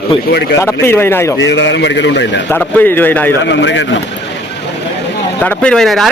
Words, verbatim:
തടപ്പ് ഇരുപതിനായിരം തടപ്പ് ഇരുപതിനായിരം തടപ്പ് ഇരുപതിനായിരം